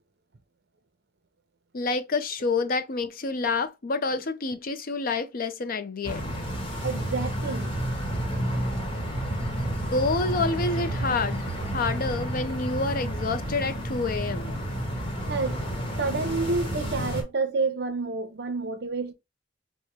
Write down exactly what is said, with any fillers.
Like a show that makes you laugh but also teaches you life lesson at the end. Exactly. Those always hit hard, harder when you are exhausted at two a m. Help. Suddenly, a character says one mo- one motivation